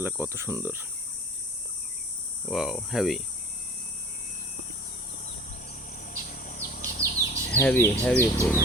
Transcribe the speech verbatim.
কত সুন্দর, wow, heavy heavy heavy ফুল।